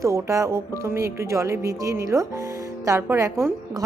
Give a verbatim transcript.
তো ওটা ও প্রথমে একটু জলে ভিজিয়ে নিল। তারপর এখন